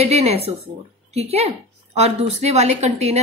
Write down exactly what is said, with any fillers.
Z N S O four, ठीक है। और दूसरे वाले कंटेनर